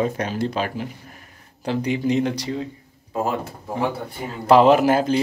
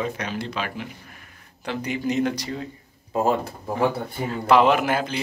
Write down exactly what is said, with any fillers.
Family partner. तब दीप नींद अच्छी हुई? बहुत बहुत अच्छी नींद। पावर नैप लिया?